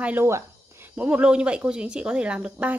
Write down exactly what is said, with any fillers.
hai lô ạ. Mỗi một lô như vậy cô chú anh chị có thể làm được ba